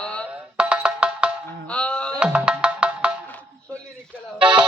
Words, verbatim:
சொல்லியிருக்கலாம்.